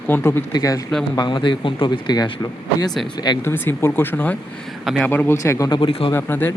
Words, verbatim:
কোন টপিক থেকে আসলো এবং বাংলা থেকে কোন টপিক থেকে আসলো, ঠিক আছে। সো একদমই সিম্পল কোশ্চেন হয়। আমি আবারও বলছি এক ঘন্টা পরীক্ষা হবে আপনাদের।